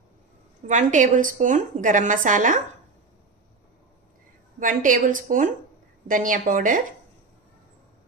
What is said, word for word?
one tablespoon garam masala, one tablespoon dhania powder,